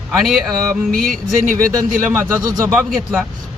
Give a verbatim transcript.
आणि मी जे निवेदन दिलं, माझा जो जबाब घेतला